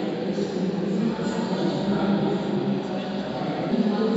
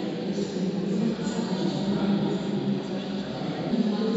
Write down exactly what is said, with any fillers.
(no speech)